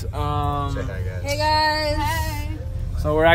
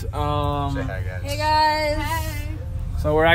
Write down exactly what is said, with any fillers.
Um, Say hi, guys. Hey, guys. Hi. So we're